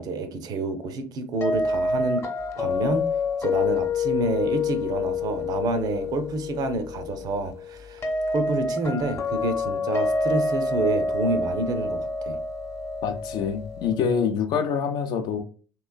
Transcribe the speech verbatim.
이제 애기 재우고 씻기고를 다 하는 반면 이제 나는 아침에 일찍 일어나서 나만의 골프 시간을 가져서 골프를 치는데 그게 진짜 스트레스 해소에 도움이 많이 되는 것 같아. 맞지. 이게 육아를 하면서도